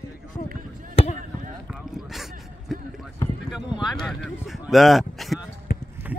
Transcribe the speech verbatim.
Да.